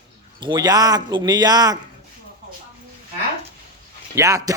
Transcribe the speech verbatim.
โหยากลูกนี้ยากฮะยาก